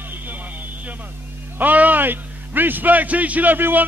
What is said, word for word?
All right. Respect each and every one.